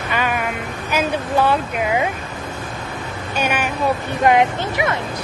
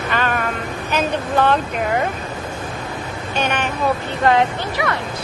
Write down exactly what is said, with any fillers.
um, end the vlog there. And I hope you guys enjoyed.